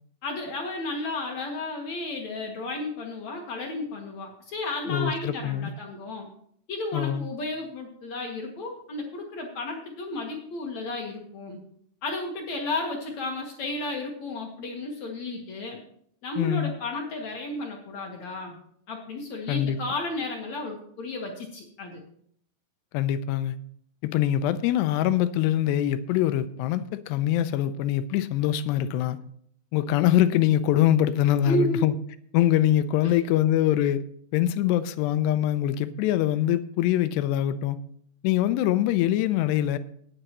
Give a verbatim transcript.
அது அவ நல்லா அழகாவே ட ட்ராயிங் பண்ணுவா, கலரிங் பண்ணுவா. சரி அது ஓ! நான் வாங்கி தரேன்டா சிறப்புங்க. தங்கம். இது ஓ! உனக்கு உபயோகப்படுத்ததா இருக்கும். அந்த குடுக்குற பணத்துக்கு மதிப்பு உள்ளதா இருக்கும். அத விட்டுட்டு எல்லாரும் வச்சுருக்காங்க, ஸ்டைலா இருக்கும் அப்படின்னு சொல்லிட்டு, நம்மளோட ம். பணத்த விரயம் பண்ணக்கூடாதுடா, அப்படின்னு சொல்லி இந்த கண்டிப்பா. கால நேரங்கள்ல அவளுக்கு புரிய வச்சுச்சு அது. கண்டிப்பாங்க. இப்ப நீங்க பார்த்தீங்கன்னா, ஆரம்பத்திலிருந்தே எப்படி ஒரு பணத்த கம்மியா செலவு பண்ணி எப்படி சந்தோஷமா இருக்கலாம்? உங்க கணவருக்கு நீங்க கொடுமைப்படுத்தினதாகட்டும், உங்க நீங்க குழந்தைக்கு வந்து ஒரு பென்சில் பாக்ஸ் வாங்காம உங்களுக்கு எப்படி அத வந்து புரிய வைக்கிறதாகட்டும், நீங்க வந்து ரொம்ப எளிய நடையில